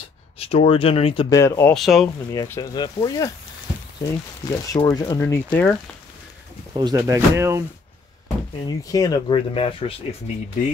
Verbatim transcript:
storage underneath the bed also. Let me access that for you. See, you got storage underneath there. Close that back down. And you can upgrade the mattress if need be.